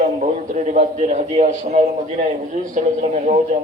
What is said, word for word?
বহুতরের বাদ্যের হাদিয়া সোনার মদিনায় হুজুর সাল্লাল্লাহু আলাইহি ওয়াসাল্লামের রওজা